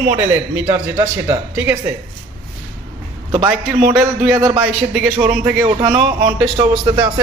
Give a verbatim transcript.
মডেলের মিটার যেটা সেটা, ঠিক আছে। তো বাইকটির মডেল দুই হাজার বাইশের দিকে শোরুম থেকে ওঠানো, অন টেস্ট অবস্থাতে আছে।